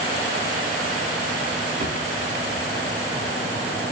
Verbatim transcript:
(no speech)